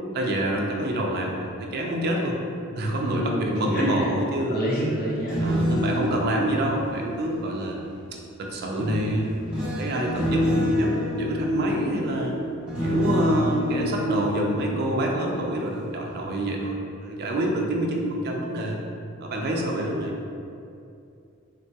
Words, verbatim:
Ta về rồi ta có gì đâu làm, ta chán muốn chết luôn. Có người bắt chuyện mừng thấy ngộ chứ, Hợp lý, hợp lý nha. ờ, nên bạn hông cần làm gì đâu, bạn cứ, gọi là, lịch sự nè, để ai cần giúp thì giúp, giữ thang máy hay là, kiểu, ơ, kệ xách đồ giùm mấy cô bác lớn tuổi rồi chọi đội như vậy thôi, giải quyết được chín mươi chín phần trăm vấn đề. Ờ, bạn thấy sao về vấn đề này?